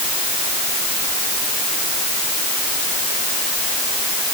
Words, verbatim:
(no speech)